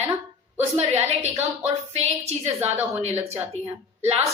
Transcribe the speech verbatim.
है ना, उसमें रियलिटी कम और फेक चीजें ज्यादा होने लग जाती हैं। लास्ट